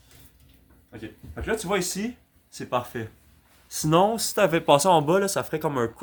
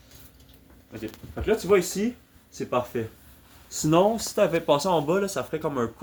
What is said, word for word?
Ok. Fait que là, tu vois ici, c'est parfait. Sinon, si tu avais passé en bas, là, ça ferait comme un